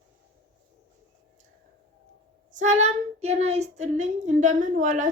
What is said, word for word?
ሰላም ጤና ይስጥልኝ። እንደምን ዋላ